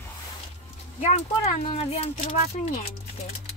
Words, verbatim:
Io ancora non abbiamo trovato niente.